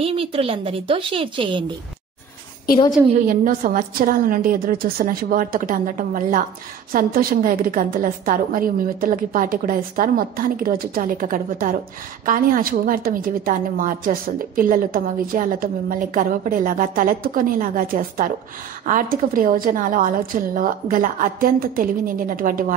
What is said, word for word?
మీ మిత్రులందరితో share చేయండి. ఈరోజు మీరు ఎన్నో సంవత్సరాల నుండి ఎదురు చూస్తున్న శుభవార్త ఒకటి అందటం వల్ల సంతోషంగా ఎగిరి గంతులేస్తారు. మరియు మీ మిత్రులకి పార్టీ కూడా ఇస్తారు. మొత్తానికి రోజు చాలిక గడుపుతారు. కానీ ఆ శుభవార్త మీ జీవితాన్ని మార్చేస్తుంది. పిల్లలు తమ విజయాలతో మిమ్మల్ని గర్వపడేలాగా తలెత్తుకునేలాగా చేస్తారు. ఆర్థిక ప్రయోజనాల ఆలోచనలో గల అత్యంత తెలివి నిండినటువంటి